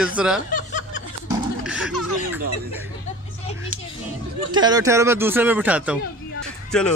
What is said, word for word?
दूसरा ठहरो ठहरो मैं दूसरे में बिठाता हूँ। चलो